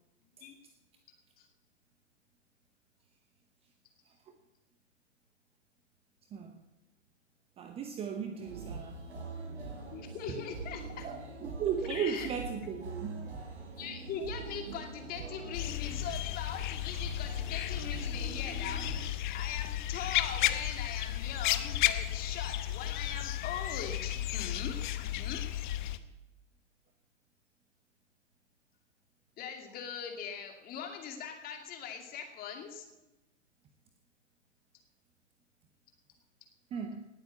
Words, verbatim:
Ah, this your videos are. Can you reflect it again? You, you gave me quantitative reasoning, so if I want to give you quantitative reasoning here now, I am tall when I am young, but short when I am old. Mm-hmm. Mm-hmm. Let's go there. You want me to start counting by seconds? Hmm.